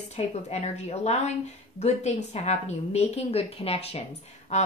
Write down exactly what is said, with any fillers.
type of energy, allowing good things to happen to you, making good connections. Um,